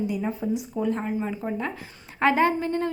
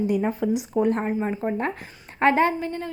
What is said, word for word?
ದಿನ full school ಹಾಳು ಮಾಡ್ಕೊಂಡ. ಅದಾದಮೇಲೆ ನಾವು